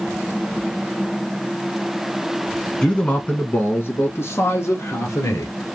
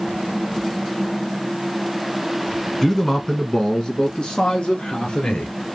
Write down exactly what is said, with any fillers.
Do them up into balls about the size of half an egg.